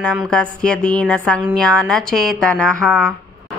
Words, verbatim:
कस्य दीनसंज्ञानचेतनः